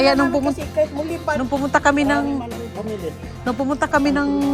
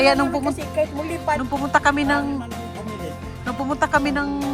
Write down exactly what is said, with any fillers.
Kaya nung pumunta, nung pumunta kami ng nung pumunta kami ng